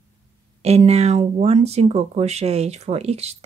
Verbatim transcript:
And now one single crochet for each